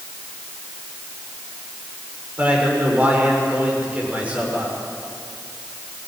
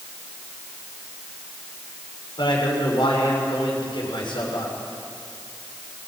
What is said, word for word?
But I don't know why I'm going to give myself up.